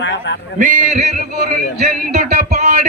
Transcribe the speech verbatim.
మీరిరువురు జందుట పాడి